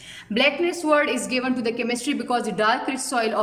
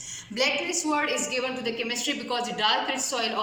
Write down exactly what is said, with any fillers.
Blackness word is given to the chemistry because the dark rich soil of